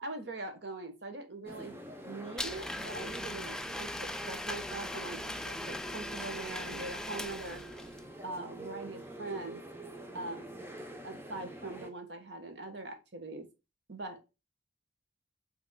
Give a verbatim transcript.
I was very outgoing, so I didn't really need it. Uh, where I needed friends, um, aside from the ones I had in other activities. But